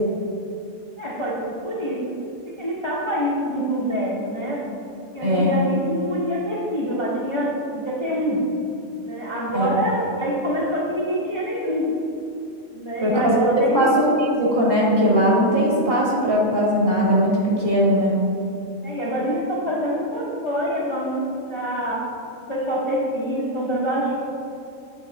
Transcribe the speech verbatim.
É, foi por isso. Porque ele estava indo muito velho, né? Porque antigamente não podia ter filho, lá tinha, podia ter um. Né? Agora, é. aí começou a dividir ele um. Né? Por causa do espaço físico, né? Porque lá não tem espaço para quase nada, é muito pequeno, né? É, e agora eles estão fazendo campanhas para o pessoal ter filho, estão dando ajuda.